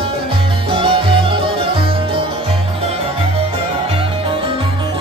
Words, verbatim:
(no speech)